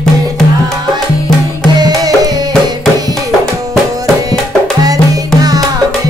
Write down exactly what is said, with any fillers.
जाएंगे वीरों रे हरि नाम